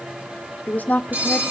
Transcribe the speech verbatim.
He was not prepared